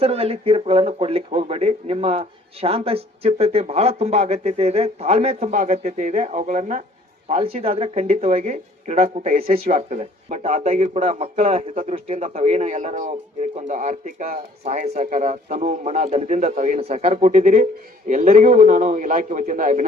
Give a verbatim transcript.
ಹೆಸರಿನಲ್ಲಿ ತೀರ್ಪುಗಳನ್ನು ಕೊಡ್ಲಿಕ್ಕೆ ಹೋಗ್ಬೇಡಿ. ನಿಮ್ಮ ಶಾಂತ ಚಿತ್ತತೆ ಬಹಳ ತುಂಬಾ ಅಗತ್ಯತೆ ಇದೆ, ತಾಳ್ಮೆ ತುಂಬಾ ಅಗತ್ಯತೆ ಇದೆ. ಅವುಗಳನ್ನ ಪಾಲಿಸಿದಾದ್ರೆ ಖಂಡಿತವಾಗಿ ಕ್ರೀಡಾಕೂಟ ಯಶಸ್ವಿ ಆಗ್ತದೆ. ಬಟ್ ಆದಾಗ್ಯೂ ಕೂಡ ಮಕ್ಕಳ ಹಿತದೃಷ್ಟಿಯಿಂದ ತಾವೇನು ಎಲ್ಲರೂ ಇದಕ್ಕೊಂದು ಆರ್ಥಿಕ ಸಹಾಯ ಸಹಕಾರ ತನು ಮನ ಧನದಿಂದ ತಾವೇನು ಸಹಕಾರ ಕೊಟ್ಟಿದ್ದೀರಿ, ಎಲ್ಲರಿಗೂ ನಾನು ಇಲಾಖೆ ವತಿಯಿಂದ ಅಭಿನಂದನೆ